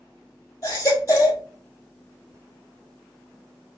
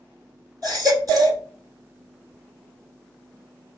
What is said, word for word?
(no speech)